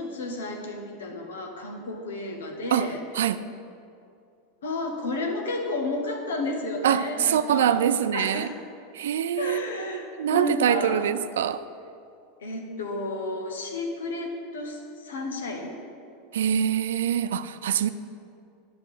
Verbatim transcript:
つ最近見たのは韓国映画あ、で、はい。ああ、これも結構重かったんですよあ、ね、なんそうなんでか。すね。へえ、なんてなんタイトルですか？か？えっと、シークレットサンシャイン。へえ、あ、初め